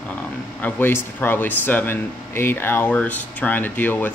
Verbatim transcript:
Um, I've wasted probably seven, eight hours trying to deal with